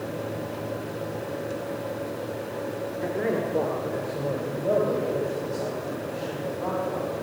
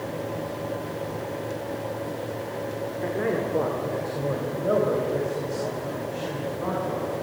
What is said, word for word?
At nine o'clock, that's more than no, but it's